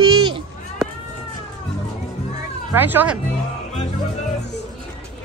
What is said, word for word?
Brian, show him.